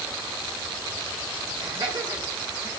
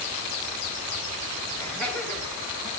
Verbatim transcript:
(no speech)